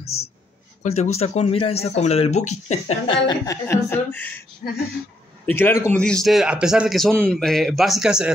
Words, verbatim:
¿Cuál te gusta, Con? Mira, esta como la del Buki. Ándale, esas son. Y claro, como dice usted, a pesar de que son eh, básicas,